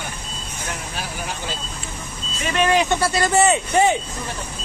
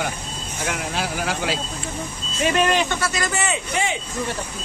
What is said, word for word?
Akan nak nak nak boleh. Be be be, stop tadi be. Be.